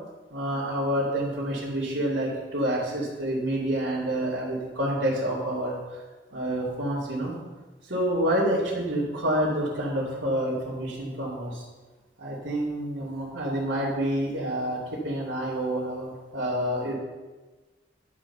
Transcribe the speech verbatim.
uh, our the information we share, like to access the media and uh, everything context of our uh, phones, you know. So why they actually require those kind of uh, information from us? I think um, uh, they might be uh, keeping an eye over uh,